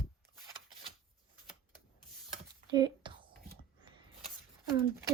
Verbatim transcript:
deux, trois, un, deux.